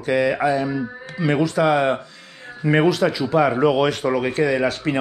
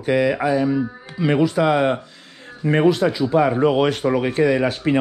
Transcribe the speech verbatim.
Que eh, me gusta me gusta chupar luego esto, lo que quede de la espina.